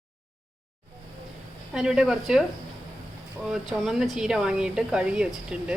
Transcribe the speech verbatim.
ഞാനിവിടെ കുറച്ച് ചുമന്ന ചീര വാങ്ങിയിട്ട് കഴുകി വെച്ചിട്ടുണ്ട്.